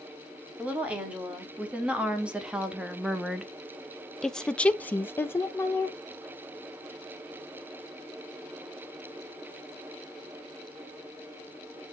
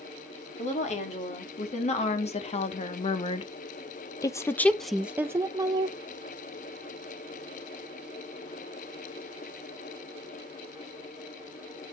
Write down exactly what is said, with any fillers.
The little Angela, within the arms that held her, murmured, "It's the gypsies, isn't it, Mother?"